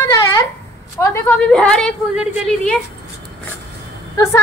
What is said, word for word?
यार। और देखो अभी भी हर एक फुलझड़ी जली रही है तो